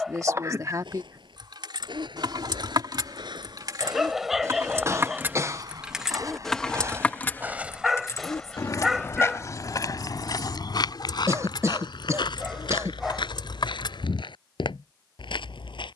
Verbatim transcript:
This was the happy.